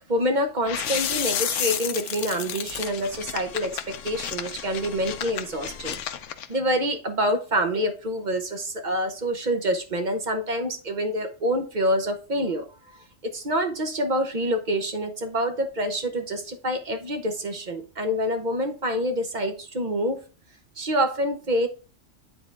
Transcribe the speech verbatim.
Women are constantly negotiating between ambition and the societal expectation, which can be mentally exhausting. They worry about family approval, so, uh, social judgment, and sometimes even their own fears of failure. It's not just about relocation, it's about the pressure to justify every decision. And when a woman finally decides to move, she often fa-